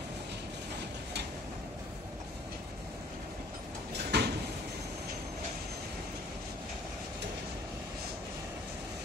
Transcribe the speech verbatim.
(no speech)